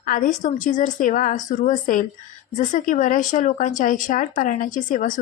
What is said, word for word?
आधीच तुमची जर सेवा सुरू असेल, जसं की बऱ्याचशा लोकांच्या एकशे आठ पारायणाची सेवा सुरू